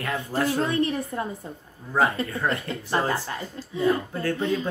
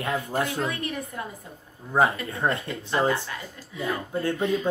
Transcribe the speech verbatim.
have less room. Do we really room. need to sit on the sofa? Right, right. So it's, it's not that bad. No, but it, but it, but